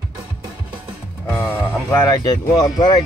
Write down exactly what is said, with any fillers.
Uh, I'm glad I did. Well, I'm glad I